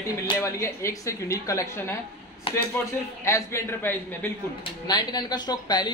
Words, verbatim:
मिलने वाली है, एक से यूनिक कलेक्शन है, सिर्फ और सिर्फ एसबी एंटरप्राइज में। बिल्कुल नाइनटी नाइन का स्टॉक पहले